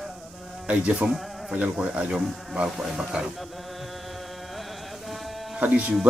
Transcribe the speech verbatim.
ay jëfam fajal koy aajoom baal ko ay bakkaaram xadis yu